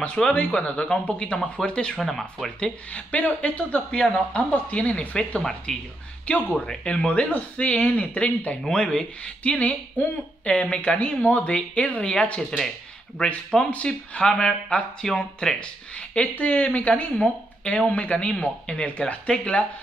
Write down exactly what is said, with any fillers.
más suave y cuando toca un poquito más fuerte suena más fuerte. Pero estos dos pianos ambos tienen efecto martillo. ¿Qué ocurre? El modelo C N treinta y nueve tiene un eh, mecanismo de R H tres, Responsive Hammer Action tres. Este mecanismo es un mecanismo en el que las teclas